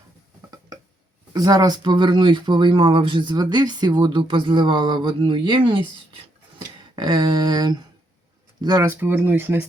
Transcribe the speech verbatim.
Зараз поверну їх, повиймала вже з води, всі воду позливала в одну ємність. Е, зараз поверну їх на